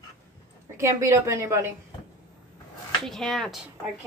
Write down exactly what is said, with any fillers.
I can't beat up anybody. She can't. I can't.